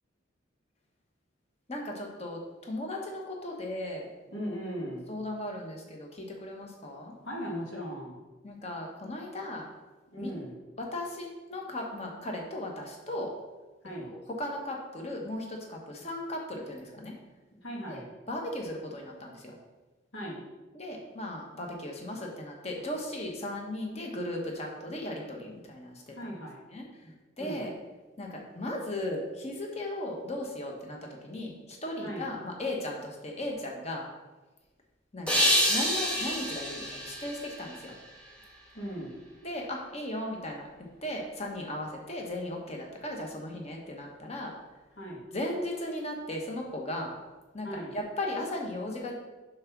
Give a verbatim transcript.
なんかちょっと友達のことでうんうん。相談があるんですけど、聞いてくれますか？はいはい、もちろん。なんか、この間、み、うん。私のか、まあ、彼と私と、えっと、はい。他のカップル、もう一つカップル、さんカップルっていうんですかね。はいはい。で、バーベキューすることになったんですよ。はい。で、まあ、バーベキューしますってなって、女子さんにんでグループチャットでやり取りみたいなしてたんですはいはい。ね。うん。で、なんか、まず、日付をどうしようってなった時に、一人が、はい。まあ、A ちゃんとして、A ちゃんが、なんか、何々、何日がいいみたいな指定してきたんですよ。うん。で、あ、いいよみたいな言って、さんにん合わせて全員 OK だったから、じゃあその日ねってなったら、はい。前日になってその子が、なんか、はい。やっぱり朝に用事が